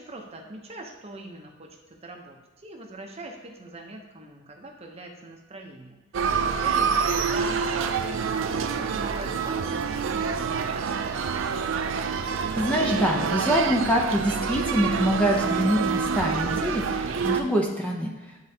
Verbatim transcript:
просто отмечаю, что именно хочется доработать, и возвращаюсь к этим заметкам, когда появляется настроение. Знаешь, да, визуальные карты действительно помогают взглянуть на старые идеи с другой стороны.